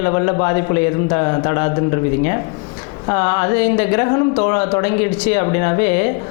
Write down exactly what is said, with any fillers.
லெவலில் பாதிப்புல எதுவும் த தடாதுன்றவிதிங்க. அது இந்த கிரகணம் தொ தொடங்கிடுச்சு அப்படின்னாவே